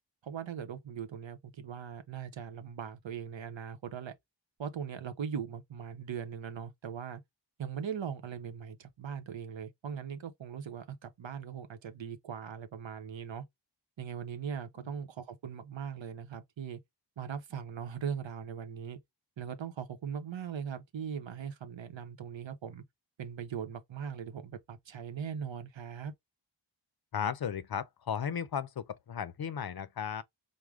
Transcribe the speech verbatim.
เพราะว่าถ้าเกิดว่าผมอยู่ตรงเนี้ยผมคิดว่าน่าจะลำบากตัวเองในอนาคตแล้วแหละเพราะตรงเนี้ยเราก็อยู่มาประมาณเดือนหนึ่งแล้วเนาะแต่ว่ายังไม่ได้ลองอะไรใหม่ๆจากบ้านตัวเองเลยเพราะงั้นนี่ก็คงรู้สึกว่าเออกลับบ้านก็คงอาจจะดีกว่าอะไรประมาณนี้เนาะยังไงวันนี้เนี่ยก็ต้องขอขอบคุณมากๆเลยนะครับที่มารับฟังเนาะเรื่องราวในวันนี้แล้วก็ต้องขอขอบคุณมากๆเลยครับที่มาให้คำแนะนำตรงนี้ครับผมเป็นประโยชน์มากๆเลยเดี๋ยวผมไปปรับใช้แน่นอนครับครับสวัสดีครับขอให้มีความสุขกับสถานที่ใหม่นะครับ